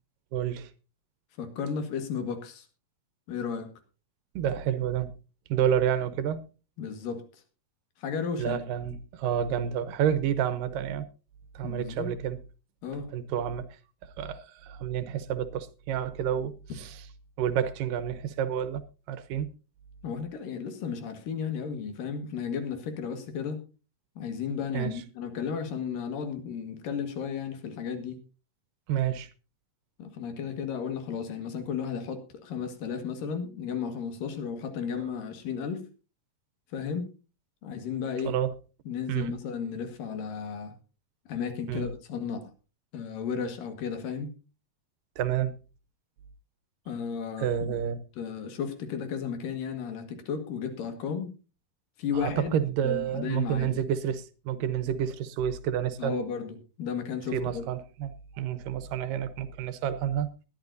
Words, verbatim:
قول لي. فكرنا في اسم بوكس. ايه رأيك؟ ده حلو ده. دولار يعني وكده. بالظبط. حاجة روشة لا يعني. لا، اه جامدة، حاجة جديدة عامة يعني، متعملتش قبل بالظبط. كده. اه. انتوا عم... آه، عاملين حساب التصنيع كده و... والباكجينج عاملين حسابه ولا عارفين؟ هو احنا كده يعني لسه مش عارفين يعني قوي، فاهم؟ احنا جبنا فكرة بس كده. عايزين بقى ماشي. يعني انا بكلمك عشان نقعد نتكلم شوية يعني في الحاجات دي. ماشي. احنا كده كده قلنا خلاص، يعني مثلا كل واحد يحط خمس تلاف، مثلا نجمع خمستاشر او حتى نجمع عشرين ألف. فاهم؟ عايزين بقى ايه؟ خلاص. ننزل امم. مثلا نلف على أماكن كده امم. بتصنع آه، ورش أو كده، فاهم؟ تمام. آه آه، كنت آه، شفت كده كذا مكان يعني على تيك توك وجبت أرقام. في واحد أعتقد في آه، حدائق ممكن ننزل المعادي. جسر الس... ممكن ننزل جسر السويس كده اه، نسأل. برضو ده مكان في شفته برضو. مصانع. مم، في مصانع هناك ممكن نسأل عنها.